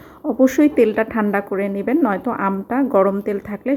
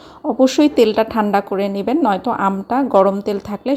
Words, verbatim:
অবশ্যই তেলটা ঠান্ডা করে নেবেন, নয়তো আমটা গরম তেল থাকলে